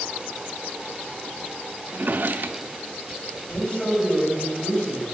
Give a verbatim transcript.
Let me show you a new